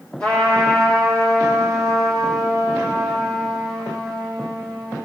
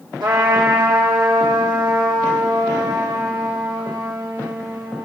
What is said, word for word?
(no speech)